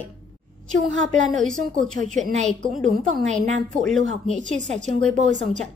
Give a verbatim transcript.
Trùng hợp là nội dung cuộc trò chuyện này cũng đúng vào ngày nam phụ Lưu Học Nghĩa chia sẻ trên Weibo dòng trạng